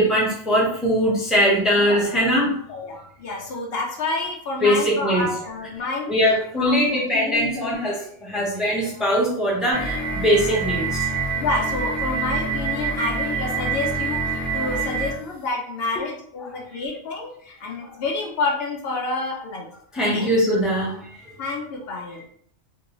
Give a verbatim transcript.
demands for food, shelters, है ना? Yeah, so that's why for my Basic uh, needs. uh, my We are fully um, dependent on hus- husband, spouse for the basic needs. yeah, so for my opinion, I will uh, suggest you to suggest you that marriage is a great thing and it's very important for a life. Thank you, Sudha. Thank you, Payal.